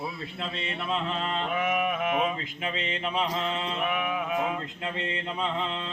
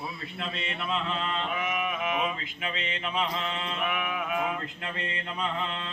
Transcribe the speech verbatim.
ओम विष्णवे नमः। ओम विष्णवे नमः। ओम विष्णवे नमः।